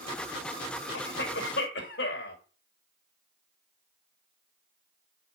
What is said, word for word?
(no speech)